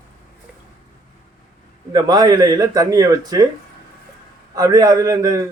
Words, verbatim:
இந்த மா இலையில் தண்ணியை வச்சு அப்படியே அதில் இந்த